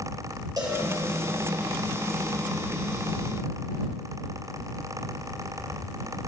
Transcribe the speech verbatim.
(no speech)